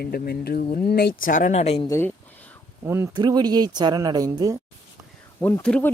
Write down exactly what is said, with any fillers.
வேண்டும் என்று உன்னை சரணடைந்து உன் திருவடியை சரணடைந்து உன் திருவடி